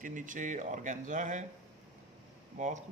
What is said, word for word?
के नीचे ऑर्गेन्जा है, बहुत